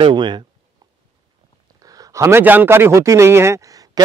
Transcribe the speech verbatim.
हुए हैं। हमें जानकारी होती नहीं है